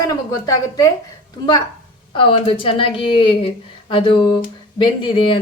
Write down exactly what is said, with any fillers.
ನಮಗೆ ಗೊತ್ತಾಗುತ್ತೆ ತುಂಬ ಒಂದು ಚೆನ್ನಾಗಿ ಅದು ಬೆಂದಿದೆ